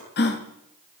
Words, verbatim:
(no speech)